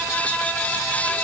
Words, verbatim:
(no speech)